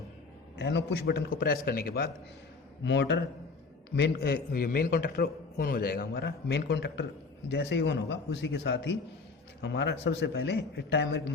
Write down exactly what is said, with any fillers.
एनो push button को press करने के बाद motor main main contactor on हो जाएगा। हमारा मेन कॉन्टैक्टर जैसे ही ऑन होगा उसी के साथ ही हमारा सबसे पहले टाइमर